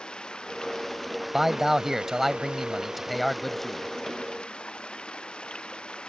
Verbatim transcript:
Bide thou here till I bring thee money to pay our good food.